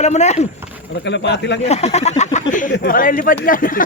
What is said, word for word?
Alam mo na yan. Ano kalapati lang yan. Wala yung lipad yan.